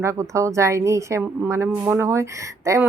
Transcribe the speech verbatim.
আমরা কোথাও যাইনি, সে মানে মনে হয় তাই